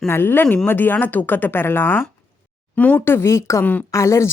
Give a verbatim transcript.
நல்ல நிம்மதியான தூக்கத்தை பெறலாம். மூட்டு வீக்கம், அலர்ஜி